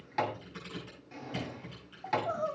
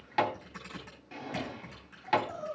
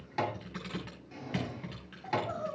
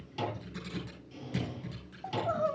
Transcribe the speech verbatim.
(no speech)